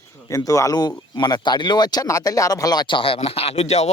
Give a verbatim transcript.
কিন্তু আলু মানে তাড়িলেও আচ্ছা না তাড়লে আরও ভালো আচ্ছা হয় মানে আলুর যে